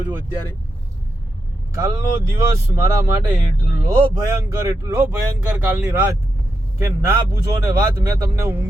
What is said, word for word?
અત્યારે કાલનો દિવસ મારા માટે એટલો ભયંકર એટલો ભયંકર કાલની રાત કે ના પૂછો ને વાત. મેં તમને